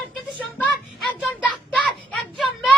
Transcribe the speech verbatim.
সন্তান একজন ডাক্তার একজন